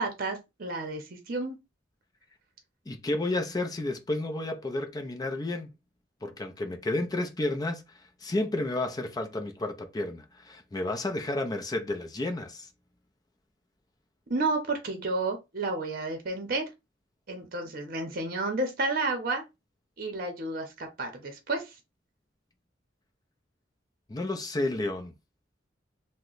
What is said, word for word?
atas la decisión. ¿Y qué voy a hacer si después no voy a poder caminar bien? Porque aunque me queden tres piernas, siempre me va a hacer falta mi cuarta pierna. Me vas a dejar a merced de las hienas. No, porque yo la voy a defender. Entonces le enseño dónde está el agua y la ayudo a escapar después. No lo sé, León.